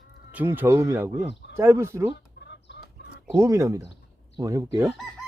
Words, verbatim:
중저음이 나고요. 짧을수록 고음이 납니다. 한번 해볼게요.